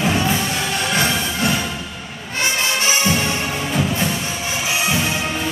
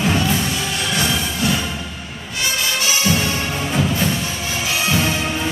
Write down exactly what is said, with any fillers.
(no speech)